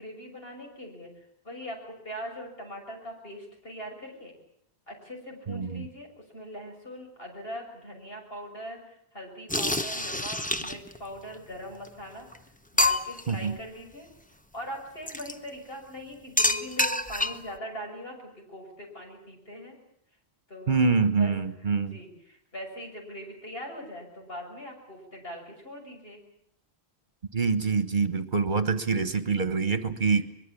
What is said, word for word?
Gravy बनाने के लिए वही आपको प्याज और टमाटर का पेस्ट तैयार करके अच्छे से भूंज लीजिए। उसमें लहसुन, अदरक, धनिया पाउडर, हल्दी पाउडर, नमक, मिर्च पाउडर, गरम मसाला डाल के फ्राई कर लीजिए। और आप सेम वही तरीका अपनाइए कि ग्रेवी में पानी ज़्यादा डालिएगा क्योंकि कोफ्ते पानी पीते हैं। तो बस जी वैसे ही जब ग्रेवी तैयार हो जाए तो बाद में आप कोफ्ते डाल के छोड़ दीजिए। जी जी जी बिल्कुल, बहुत अच्छी रेसिपी लग रही है, क्योंकि